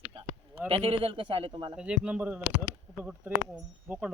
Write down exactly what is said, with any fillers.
त्याचे रिझल्ट कसे आले तुम्हाला? एक नंबर सर, कुठं कुठं तरी बोकड